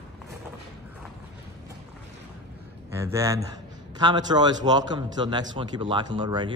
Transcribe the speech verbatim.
And then comments are always welcome. Until next one, keep it locked and loaded right here.